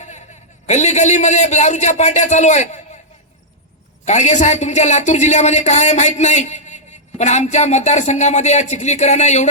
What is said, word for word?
गल्ली गल्लीमध्ये दारूच्या पार्ट्या चालू आहेत. काळगे साहेब, तुमच्या लातूर जिल्ह्यामध्ये काय माहित नाही, पण आमच्या मतदारसंघामध्ये या चिखलीकरांना एवढं